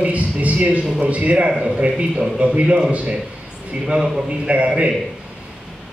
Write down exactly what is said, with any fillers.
Decide en su considerando, repito, dos mil once, firmado por Nils Lagarré,